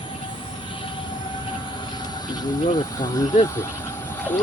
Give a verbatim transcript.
যেভাবে টানতেছে